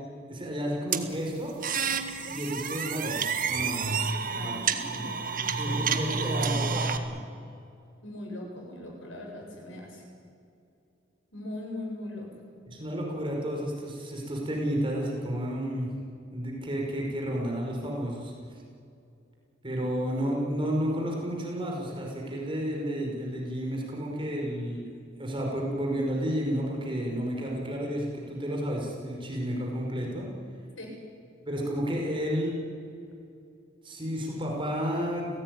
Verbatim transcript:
इसे याद रखो स्पेस को ये स्पेस में muy loco, muy loco, la verdad se me hace muy, muy, muy loco. Es una locura todos estos, estos temitas así como de que, que, que rondan a los famosos. Pero no, no, no conozco muchos más, o sea, sé que el de, el de, el de Jim es como que, el, o sea, volviendo al de Jim, ¿no? Porque no me queda muy claro, yo sé que tú te lo sabes, el chisme completo. Sí. Pero es como que él, si su papá